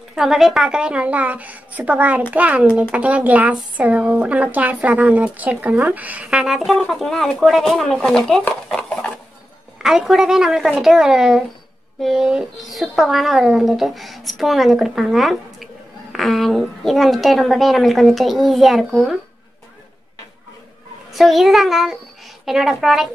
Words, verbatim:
ரொம்பவே பார்க்கவே நல்லா சூப்பராக இருக்குது. அண்ட் இது பார்த்தீங்கன்னா கிளாஸ் நம்ம கேர்ஃபுல்லாக தான் வந்து வச்சுருக்கணும். அண்ட் அதுக்கப்புறம் பார்த்தீங்கன்னா அது கூடவே நம்மளுக்கு வந்துட்டு அது கூடவே நம்மளுக்கு வந்துட்டு ஒரு சூப்பரான ஒரு வந்துட்டு ஸ்பூன் வந்து கொடுப்பாங்க. அண்ட் இது வந்துட்டு ரொம்பவே நம்மளுக்கு வந்துட்டு ஈஸியாக இருக்கும். ஸோ இதுதாங்க என்னோடய ப்ராடக்ட்.